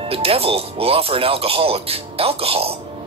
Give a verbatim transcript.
The devil will offer an alcoholic alcohol.